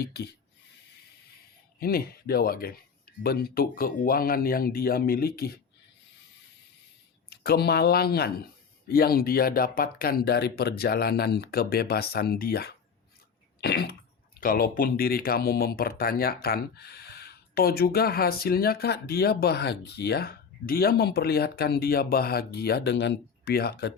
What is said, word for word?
miliki. Ini dia Wak geng, bentuk keuangan yang dia miliki, kemalangan yang dia dapatkan dari perjalanan kebebasan dia. Kalaupun diri kamu mempertanyakan, toh juga hasilnya kak dia bahagia, dia memperlihatkan dia bahagia dengan pihak ketiga.